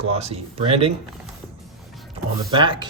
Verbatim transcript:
glossy branding. On the back,